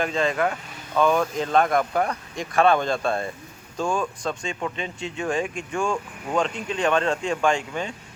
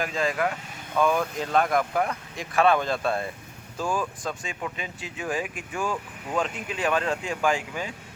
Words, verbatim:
लग जाएगा और ये लॉक आपका एक ख़राब हो जाता है। तो सबसे इम्पोर्टेंट चीज़ जो है कि जो वर्किंग के लिए हमारी रहती है बाइक में,